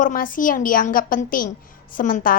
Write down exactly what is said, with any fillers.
informasi yang dianggap penting, sementara